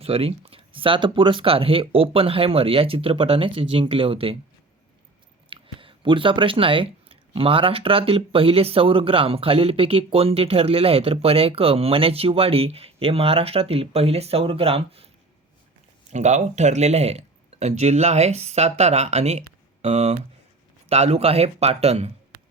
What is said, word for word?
Sorry सात पुरस्कार हे ओपनहायमर या चित्रपटानेच जिंकले होते. पुढचा प्रश्न आहे, महाराष्ट्रातील पहिले सौरग्राम खालीलपैकी कोणते ठरलेले आहे? तर पर्याय क मण्याची वाडी हे महाराष्ट्रातील पहिले सौरग्राम गाव ठरलेले आहे. जिल्हा आहे सातारा आणि तालुका आहे पाटण.